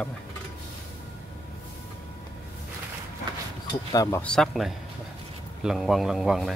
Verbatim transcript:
khúc tam bảo sắc này, lằng quăng lằng quăng này.